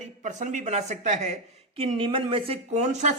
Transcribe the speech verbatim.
प्रश्न भी बना सकता है कि निम्न में से कौन सा